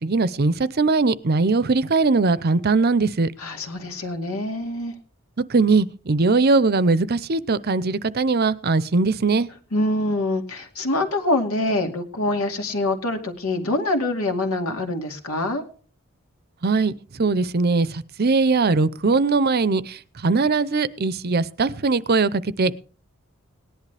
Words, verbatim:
次の診察前に内容を振り返るのが簡単なんです。あ、そうですよね。特に医療用語が難しいと感じる方には安心ですね。うーん、スマートフォンで録音や写真を撮るとき、どんなルールやマナーがあるんですか？はい、そうですね。撮影や録音の前に必ず医師やスタッフに声をかけて